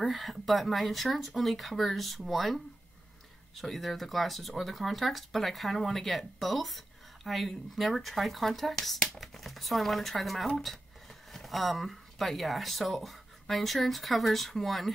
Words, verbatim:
but my insurance only covers one, so either the glasses or the contacts, but I kind of want to get both. I never tried contacts, so I want to try them out. Um, but yeah, so my insurance covers one